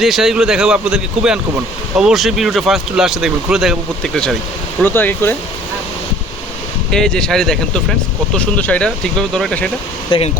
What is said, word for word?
যে শাড়িগুলো দেখাবো আপনাদেরকে খুবই আনকমন, অবশ্যই ভিডিওটা ফার্স্ট টু লাস্টে দেখবেন, খুলে দেখাবো প্রত্যেকটা শাড়ি। খুলো তো আগে করে। এই যে শাড়ি দেখেন তো ফ্রেন্ডস, কত সুন্দর শাড়িটা, ঠিকভাবে ধরো একটা শাড়িটা দেখেন,